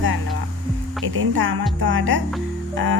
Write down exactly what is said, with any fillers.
ගන්නවා. ඉතින් තාමත් ඔයාලට